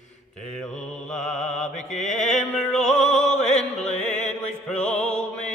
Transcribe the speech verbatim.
till I became the roving blade which proved me